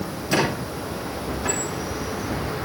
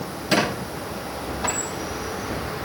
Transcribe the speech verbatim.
(no speech)